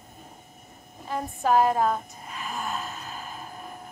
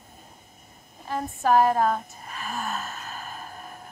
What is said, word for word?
and sigh it out.